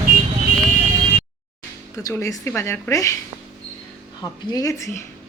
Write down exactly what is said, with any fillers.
তো চলে এসেছি বাজার করে, হাঁপিয়ে গেছি।